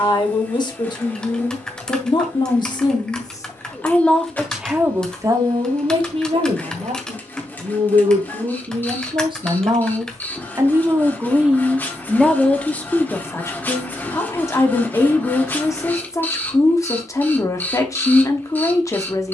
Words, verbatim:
I will whisper to you that not long since I lost a terrible fellow who made me very unhappy. You will reprove me and close my mouth, and we will agree never to speak of such things. How had I been able to resist such proofs of tender affection and courageous resignation?